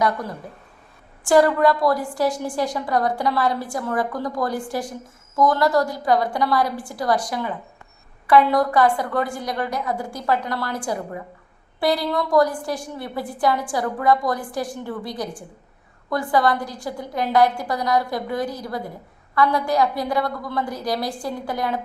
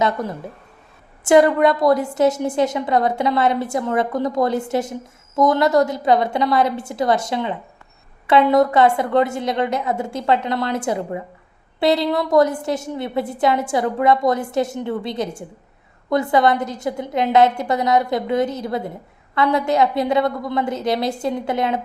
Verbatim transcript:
ഉണ്ടാക്കുന്നുണ്ട്. ചെറുപുഴ പോലീസ് സ്റ്റേഷന് ശേഷം പ്രവർത്തനം ആരംഭിച്ച മുഴക്കുന്ന് പോലീസ് സ്റ്റേഷൻ പൂർണ്ണതോതിൽ പ്രവർത്തനം ആരംഭിച്ചിട്ട് വർഷങ്ങളായി. കണ്ണൂർ, കാസർഗോഡ് ജില്ലകളുടെ അതിർത്തി പട്ടണമാണ് Cherupuzha. Peringome police station വിഭജിച്ചാണ് Cherupuzha police station രൂപീകരിച്ചത്. ഉത്സവാന്തരീക്ഷത്തിൽ രണ്ടായിരത്തി പതിനാറ് ഫെബ്രുവരി ഇരുപതിന് അന്നത്തെ ആഭ്യന്തര വകുപ്പ് മന്ത്രി രമേശ് ചെന്നിത്തലയാണ്